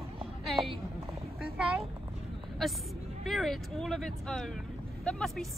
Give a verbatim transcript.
a bouquet? A spirit all of its own. That must be